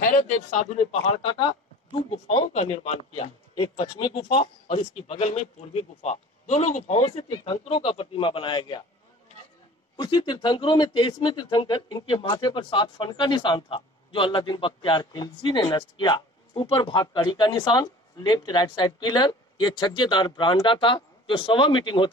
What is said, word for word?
खैरे देव साधु ने पहाड़ काटा, दो गुफाओं का निर्माण किया, एक पश्चिमी गुफा और इसकी बगल में पूर्वी गुफा। दोनों गुफाओं से तीर्थंकरों का प्रतिमा बनाया गया। उसी तीर्थंकरों में तेईसवें तीर्थंकर, इनके माथे पर सात फन का निशान था जो अल्लादीन बख्तियार खिलजी ने नष्ट किया। ऊपर भाग कड़ी का निशान, लेफ्ट राइट साइड पिलर, ये छज्जेदार ब्रांडा था जो सवा मीटिंग होता